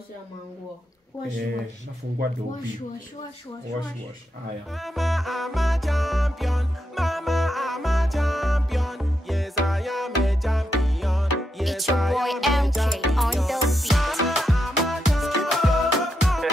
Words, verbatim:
manguo. Wash, eh, wash. Nafungua dobi. Wash, wash, wash, wash. Wash, wash. Aya. Mama, I'm a champion. Mama, I'm a champion. Yes, I am a champion. Yes, it's your boy M K on the